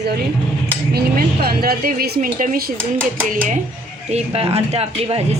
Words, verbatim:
शिजवली मिनिमम पंधरा ते वीस मिनटं मी शिजवून घेतलेली आहे. ती आता आपली भाजी